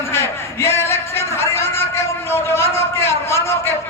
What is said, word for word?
है। ये इलेक्शन हरियाणा के उन नौजवानों के अरमानों के